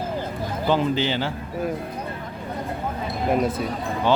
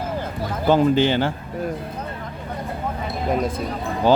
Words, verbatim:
กล้องมันดีอ่ะนะเออนั่นน่ะสิ